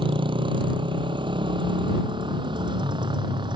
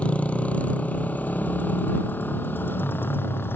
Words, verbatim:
(no speech)